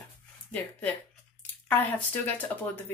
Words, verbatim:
There, there. I have still got to upload the video.